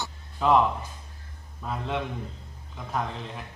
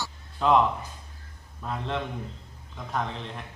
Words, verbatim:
ก็มาเริ่มรับทานกันเลยฮะ